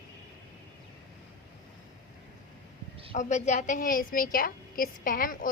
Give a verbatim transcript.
और बच जाते हैं इसमें क्या कि स्पैम और